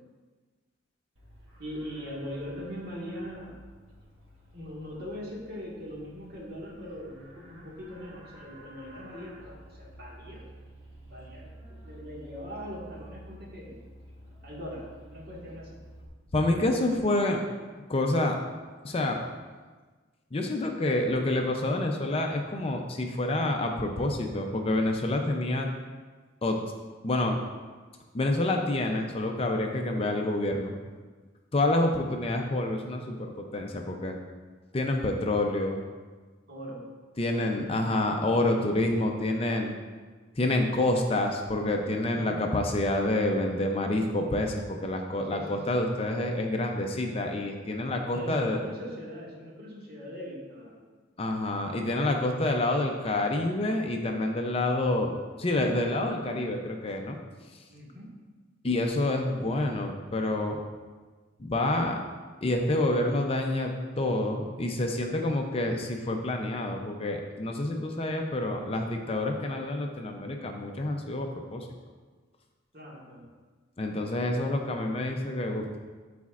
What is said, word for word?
Y, y el bolívar también valía, no, no te voy a decir que, que lo mismo que el dólar, pero un, po- un poquito menos. O sea, el, el bolívar valía, o sea, valía, valía, le, le llegaba a los talones, ponte que al dólar, una cuestión así. Para mí que eso fue cosa, o sea, yo siento que lo que le pasó a Venezuela es como si fuera a propósito, porque Venezuela tenía, ot- bueno, Venezuela tiene, solo que habría que cambiar el gobierno, todas las oportunidades para volverse una superpotencia, porque tienen petróleo, Oro. tienen, ajá, oro, turismo, tienen, tienen costas, porque tienen la capacidad de vender marisco, peces, porque la, co- la costa de ustedes es, es grandecita y tienen la No, eso no costa es de, una sociedad, eso no es una sociedad debilitada. ajá, y tienen la costa del lado del Caribe y también del lado, sí, del, del lado del Caribe creo que, ¿no? Ujú. Y eso es bueno, pero va y este gobierno daña todo y se siente como que si fue planeado, porque no sé si tú sabes, pero las dictaduras que han habido en Latinoamérica, muchas han sido a propósito. Claro, claro. Entonces eso es lo que a mí me dice que